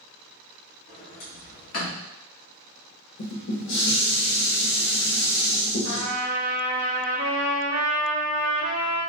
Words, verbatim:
(no speech)